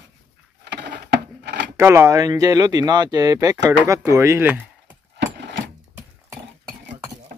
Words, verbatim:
cái là dây lúa thì nó chơi bé khởi đâu có tuổi lên